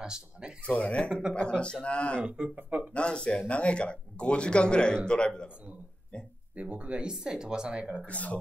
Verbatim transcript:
話とかね。そうだね。いっぱい話したななんせ長いからごじかんぐらいドライブだから。ね、で僕が一切飛ばさないから車を。